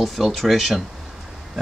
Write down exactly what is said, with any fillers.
filtration.